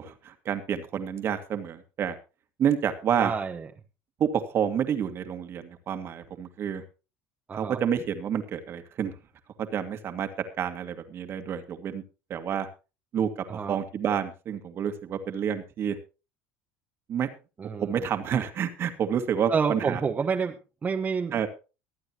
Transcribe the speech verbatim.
การเปลี่ยนคนนั้นยากเสมอแต่เนื่องจากว่าใช่ผู้ปกครองไม่ได้อยู่ในโรงเรียนในความหมายผมคือเขาก็อะฮะจะไม่เห็นว่ามันเกิดอะไรขึ้นเขาก็จะไม่สามารถจัดการอะไรแบบนี้ได้ด้วยยกเว้นแต่ว่าลูกกลับมาฟ้องอะฮะที่บ้านซึ่งผมก็รู้สึกว่าเป็นเรื่องที่ไม่ผอืมผมไม่ทำผมรู้สึกว่าเออผมปัญหาผมก็ไม่ได้ไม่ไม่ใช่